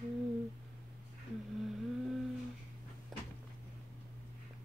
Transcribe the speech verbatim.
Mm-hmm.